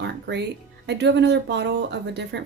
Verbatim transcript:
aren't great. I do have another bottle of a different